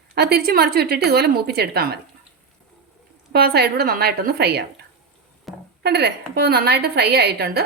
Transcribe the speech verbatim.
അത് തിരിച്ച് മറിച്ച് വിട്ടിട്ട് ഇതുപോലെ മൂപ്പിച്ചെടുത്താൽ മതി. അപ്പോൾ ആ സൈഡിലൂടെ നന്നായിട്ടൊന്ന് ഫ്രൈ ആവട്ടെ. കണ്ടില്ലേ? അപ്പോൾ നന്നായിട്ട് ഫ്രൈ ആയിട്ടുണ്ട്.